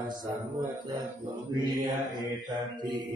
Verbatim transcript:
สัมมุตตะวิยะเอตติ